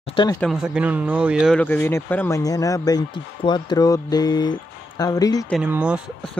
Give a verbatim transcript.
Están, estamos aquí en un nuevo video de lo que viene para mañana veinticuatro de abril. Tenemos